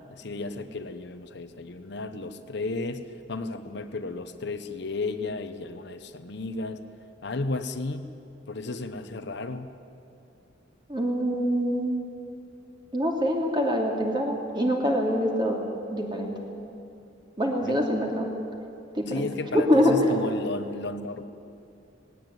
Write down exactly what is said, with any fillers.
así de ya sea que la llevemos a desayunar los tres, vamos a comer pero los tres y ella y alguna de sus amigas, algo así, por eso se me hace raro. Mm, no sé, nunca lo había pensado y nunca lo había visto diferente. Bueno, sigo Bueno, sin verlo sí, es diferente. que para ti eso es como lo, lo normal.